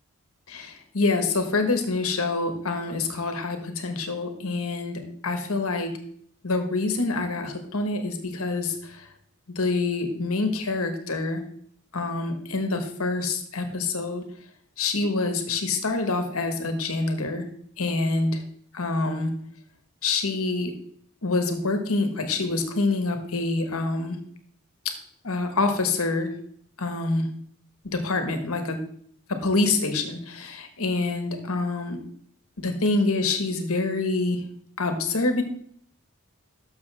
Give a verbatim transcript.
Yeah, so for this new show, um, it's called High Potential, and I feel like the reason I got hooked on it is because the main character, um, in the first episode, she was she started off as a janitor, and um, she was working like she was cleaning up a um, uh, officer um, department, like a, a police station. And um, the thing is, she's very observant.